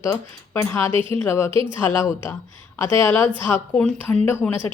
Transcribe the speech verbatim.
पण हा देखील रवा केक झाला होता. आता याला झाकून थंड होण्यासाठी